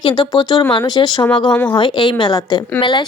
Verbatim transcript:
কিন্তু প্রচুর মানুষের সমাগম হয় এই মেলাতে। মেলায়